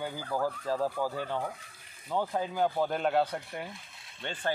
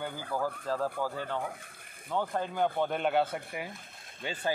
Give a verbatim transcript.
में भी बहुत ज़्यादा पौधे ना हो। नॉर्थ साइड में आप पौधे लगा सकते हैं। West side